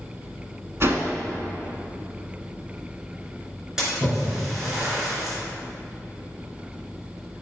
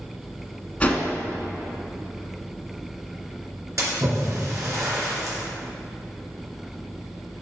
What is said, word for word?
(no speech)